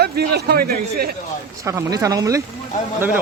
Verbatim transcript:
साथा मोननै थानांगौमोनलै